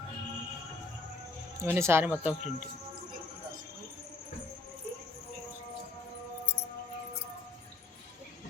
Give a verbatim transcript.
ఇవన్నీ సారీ మొత్తం ప్రింట్.